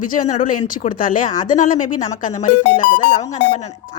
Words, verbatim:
விஜய் வந்து நடுவில் என்ட்ரி கொடுத்தாலே அதனால மேபி நமக்கு அந்த மாதிரி ஃபீல் ஆகுதா, அவங்க அந்த மாதிரி